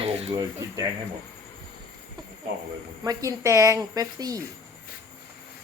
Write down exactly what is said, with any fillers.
ลงเลยกินแตงให้หมดต้องเลยมากินแตงเป๊ปซี่